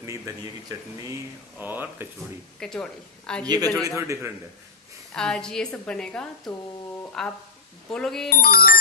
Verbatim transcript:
धनिया की चटनी और कचौड़ी कचौड़ी आज ये, ये कचौड़ी थोड़ी डिफरेंट है। आज ये सब बनेगा तो आप बोलोगे